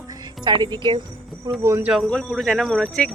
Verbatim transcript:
চারিদিকে পুরো বন জঙ্গল, পুরো যেন মনে হচ্ছে